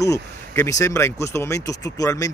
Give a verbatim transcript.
che mi sembra in questo momento strutturalmente